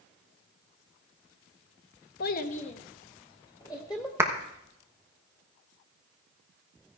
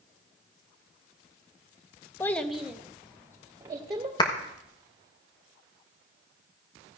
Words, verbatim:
Hola, miren. Estamos...